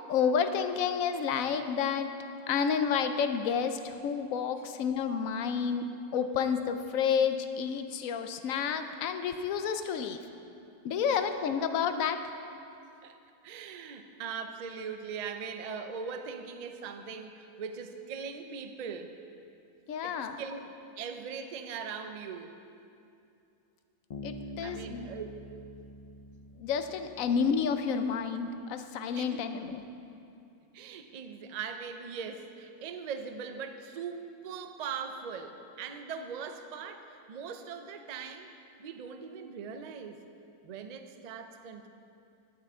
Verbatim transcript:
Overthinking is like that uninvited guest who walks in your mind, opens the fridge, eats your snack, and refuses to leave. Do you ever think about that? Absolutely. I mean, uh, overthinking is something which is killing people. It's Yeah, killing everything around you. it I is mean, uh, just an enemy of your mind, a silent enemy. ex- I mean, yes, invisible but super powerful. And the worst part, most of the time, we don't even realize when it starts